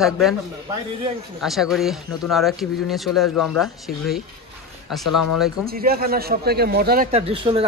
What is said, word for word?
থাকবেন। আশা করি নতুন আরো একটি ভিডিও নিয়ে চলে আসবো আমরা শীঘ্রই। আসসালামু আলাইকুম। চিড়িয়াখানার সব থেকে মজার একটা দৃশ্য